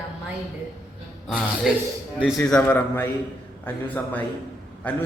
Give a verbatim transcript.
അമ്മായി. ആ yes, this is അവർ അമ്മായി, അന്നൂസ് അമ്മായി.